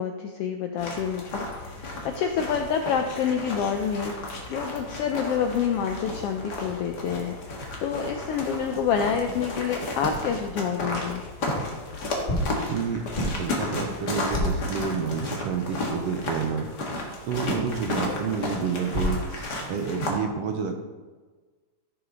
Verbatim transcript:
बहुत ही सही बता दिया मुझे। अच्छी सफलता प्राप्त करने के बाद में लोग अक्सर मतलब अपनी मानसिक शांति खो देते हैं, तो इस संतुलन को बनाए रखने के लिए आप क्या सुझाव देंगे? शांति खो देते हैं ना, तो ये बहुत ज़्यादा